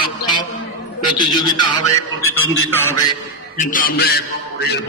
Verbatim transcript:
প্রতিযোগিতা হবে, প্রতিদ্বন্দ্বিতা হবে, কিন্তু আমরা